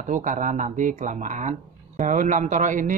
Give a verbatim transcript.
karena nanti kelamaan. Daun lamtoro ini